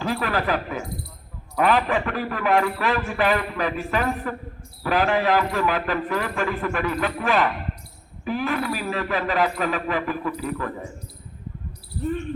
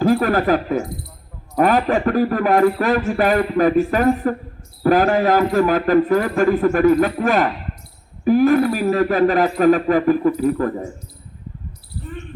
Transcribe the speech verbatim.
ठीक होना चाहते हैं। आप अपनी बीमारी को विदाउट मेडिसिन प्राणायाम के माध्यम से बड़ी से बड़ी लकवा तीन महीने के अंदर आपका लकवा बिल्कुल ठीक हो जाए।